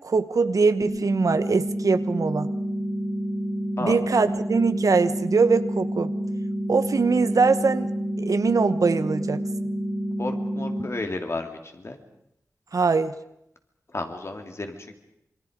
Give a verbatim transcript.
Koku diye bir film var, eski yapım olan. Bir Aa, katilin hikayesi diyor ve koku. O filmi izlersen emin ol bayılacaksın. korku morku öğeleri var mı içinde? Hayır. Tamam, o zaman izlerim çünkü